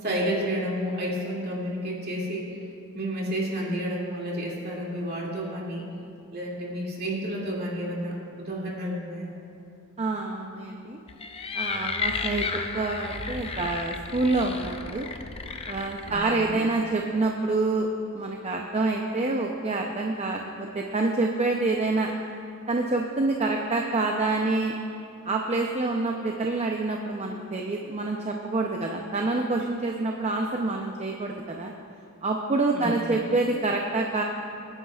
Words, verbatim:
సైగలు చేయడము, ఐస్‌తోని కమ్యూనికేట్ చేసి, మీ మెసేజ్‌ని అందియడము అలా చేస్తారా? మీ వాడితో కానీ, లేదంటే మీ స్నేహితులతో గానీ ఏమన్నా ఉదాహరణలున్నాయా? ఆ! ఉన్నాయండి. ఆహ్, మా స్నేహితులతో అంటే ఇంకా స్కూల్లో ఉన్నప్పుడు ఆహ్, సార్ ఏదైనా చెప్పినప్పుడు మనకు అర్థమైతే ఓకే. అర్థం కాకపోతే తను చెప్పేది ఏదైనా తను చెప్తుంది కరెక్టా? కాదా? అని ఆ ప్లేస్‌లో ఉన్నప్పుడు ఇతరులను అడిగినప్పుడు మనకు తెలీదు. మనం చెప్పకూడదు కదా! తనని క్వెషన్ చేసినప్పుడు ఆన్సర్ మనం చేయకూడదు కదా! అప్పుడు తను అవును. చెప్పేది కరెక్టా? కా